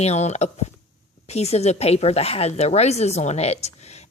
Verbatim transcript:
on a piece of the paper that had the roses on it,